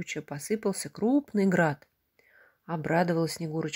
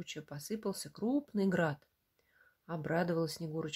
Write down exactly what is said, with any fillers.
посыпался крупный град. Обрадовалась Снегурочка.